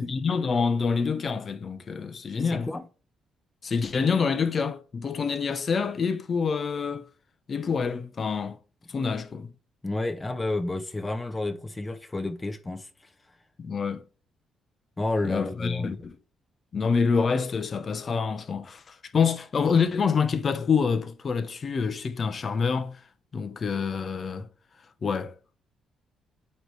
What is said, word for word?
gagnant dans, dans les deux cas, en fait, donc euh, c'est C'est génial. quoi? C'est gagnant dans les deux cas, pour ton anniversaire et pour, euh, et pour elle, enfin, pour ton âge, quoi. Ouais, ah bah, bah, c'est vraiment le genre de procédure qu'il faut adopter, je pense. Ouais. Oh Et là là. après, non, mais le reste, ça passera, hein, je pense. Je pense, alors, honnêtement, je m'inquiète pas trop euh, pour toi là-dessus. Euh, Je sais que t'es un charmeur, donc euh, ouais.